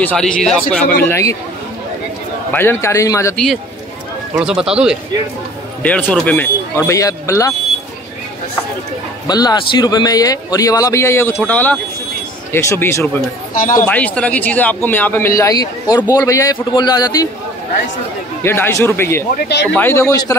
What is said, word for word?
ये सारी चीज़ें आपको यहाँ पे मिल जाएंगी। भाईजान क्या रेंज में आ जाती है थोड़ा सा बता दोगे? डेढ़ सौ रुपये में। और भैया बल्ला बल्ला अस्सी रुपये में ये। और ये वाला भैया ये छोटा वाला एक सौ बीस रुपये में। तो भाई इस तरह की चीज़ें आपको यहाँ पे मिल जाएगी। और बॉल भैया ये फुटबॉल आ जाती ये ढाई सौ रुपये की है। तो भाई देखो इस तरह